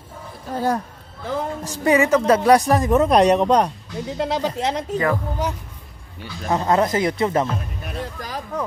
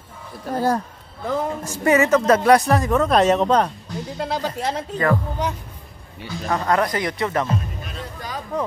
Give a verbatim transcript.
Ano? Spirit of the Glass lang siguro kaya ko pa. Hindi na nabatian ang tingog mo ba? Ang ara sa YouTube damo.